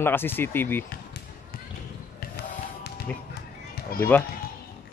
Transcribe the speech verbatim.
Naka-C C T V. Oh, di ba?